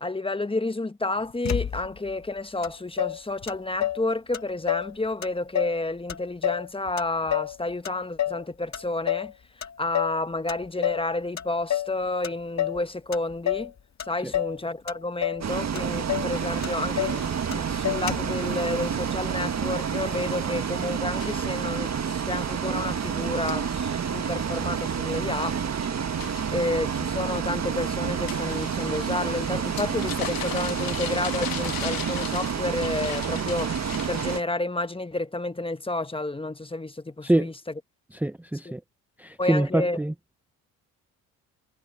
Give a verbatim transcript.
A livello di risultati anche, che ne so, sui cia social network per esempio, vedo che l'intelligenza sta aiutando tante persone a magari generare dei post in due secondi, sai, Sì. su un certo argomento. Quindi per esempio anche sul lato del dei social network vedo che comunque anche se non c'è ancora una figura super formata sulle I A, eh, ci sono tante persone che stanno iniziando a usarlo. Infatti, infatti ho visto che è stato anche integrato alcuni, alcuni software eh, proprio per generare immagini direttamente nel social. Non so se hai visto tipo su Sì, Instagram. sì, sì, Sì. sì. Poi Sì, ma anche infatti